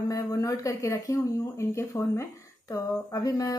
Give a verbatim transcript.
मैं वो नोट करके रखी हुई हूँ इनके फ़ोन में। तो अभी मैं